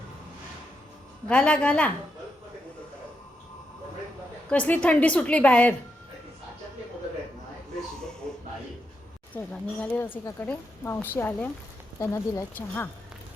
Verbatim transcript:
घाला घाला. कसली थंडी सुटली बाहेर. चला निघाले रसिकाकडे. मावशी आल्या, त्यांना दिला चहा.